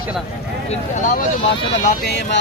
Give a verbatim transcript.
इसके अलावा जो माशाल्लाह लाते हैं